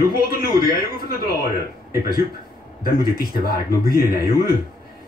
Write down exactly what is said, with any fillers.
Hoeveel er nodig, hè, jongen, voor te draaien? Hé, hey, pas op. Dan moet het echte werk nog beginnen, hè, jongen.